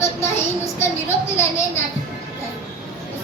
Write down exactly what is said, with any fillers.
नाही, नुसतं निरोप दिल्याने नाटक